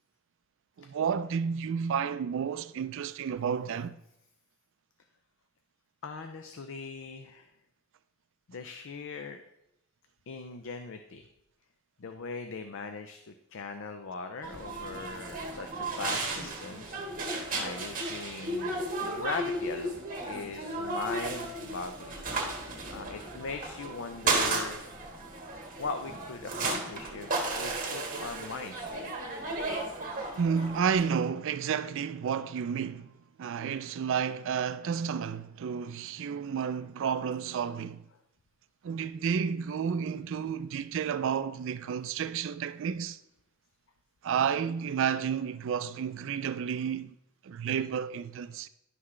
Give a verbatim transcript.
What did you find most interesting about them? Honestly, the sheer ingenuity, the way they managed to channel water over such a vast distance by using gravity alone is mind boggling. Uh, it makes you wonder what we could accomplish if we put our minds to it. Hmm, I know exactly what you mean. Uh, it's like a testament to human problem solving. Did they go into detail about the construction techniques? I imagine it was incredibly labor intensive.